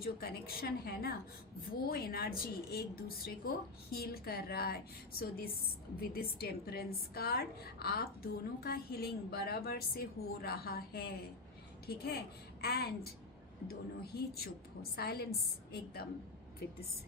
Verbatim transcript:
जो कनेक्शन है ना वो एनर्जी एक दूसरे को हील कर रहा है। So this with this temperance card आप दोनों का हीलिंग बराबर से हो रहा है, ठीक है। एंड दोनों ही चुप हो, साइलेंस एकदम विद दिस